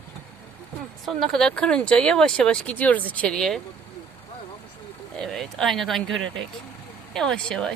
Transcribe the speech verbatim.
Sonuna kadar kırınca yavaş yavaş gidiyoruz içeriye. Evet, aynadan görerek yavaş yavaş